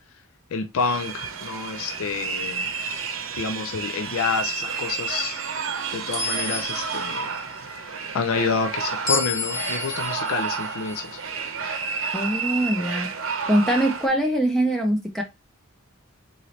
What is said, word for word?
el punk, ¿no? Este, digamos, el, el jazz, esas cosas, de todas maneras, este, han ayudado a que se formen, ¿no? Mis gustos musicales, influencias. Oh, ya. Contame, ¿cuál es el género musical?